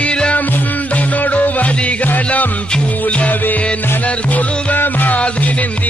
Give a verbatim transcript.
ಮುಂದ ನೋಡುವರಿಗಳಂ ಚೂಲವೇ ನನರ್ ಕೊಲುವ ಮಾದಿನಿಂದಿ